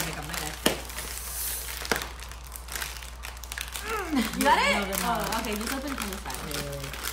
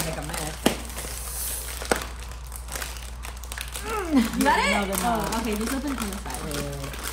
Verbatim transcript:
ไปกับแม่誰？あ、ok, di tutto il tuo sai.